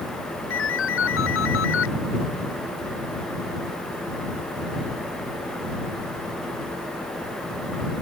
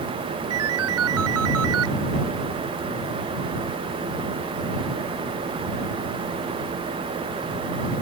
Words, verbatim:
(no speech)